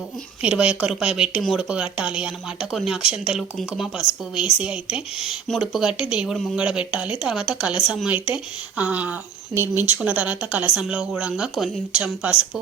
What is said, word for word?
ఇరవై ఒక్క రూపాయి పెట్టి ముడుపు కట్టాలి అన్నమాట. కొన్ని అక్షంతలు కుంకుమ పసుపు వేసి అయితే ముడుపు కట్టి దేవుడు ముంగడ పెట్టాలి. తర్వాత కలశం అయితే నిర్మించుకున్న తర్వాత కలశంలో కూడా కొంచెం పసుపు